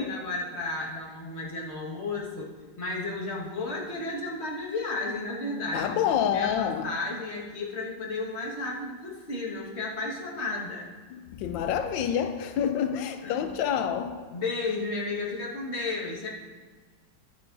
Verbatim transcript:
agora para dar uma arrumadinha no almoço, mas eu já vou querer adiantar minha viagem, na verdade. Tá bom. Minha passagem aqui para eu poder ir o mais rápido possível. Fiquei apaixonada. Que maravilha. Então, tchau. Beijo, minha amiga. Fica com Deus.